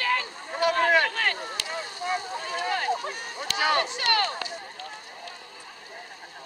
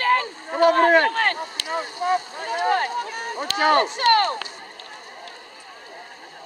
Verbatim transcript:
Добре! Отчал!